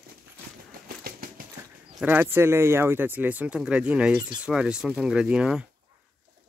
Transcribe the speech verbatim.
Rațele, ia uitați-le, sunt în grădină, este soare, sunt în grădină.